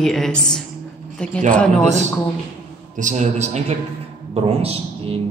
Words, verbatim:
is. Dat ek net ja, gou nader kom. Dis 'n dis eintlik brons en